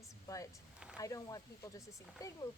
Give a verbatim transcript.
but I don't want people just to see big movements.